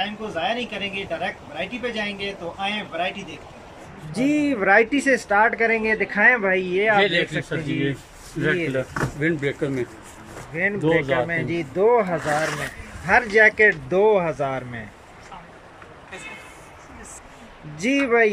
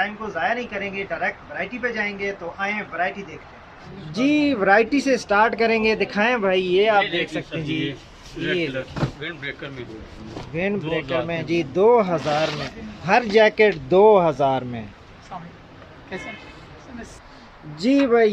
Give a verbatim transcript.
Time को ज़ाया नहीं करेंगे, डायरेक्ट वैरायटी पे जाएंगे। तो आए वैरायटी देखते हैं जी। वैरायटी से स्टार्ट करेंगे, दिखाएं भाई। ये आप देख सकते हैं जी, ये विंड ब्रेकर में विंड ब्रेकर में जी दो हजार में हर जैकेट दो हजार में जी भाई।